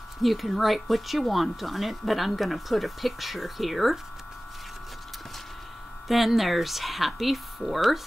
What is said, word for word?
You can write what you want on it, but I'm going to put a picture here. Then there's Happy Fourth.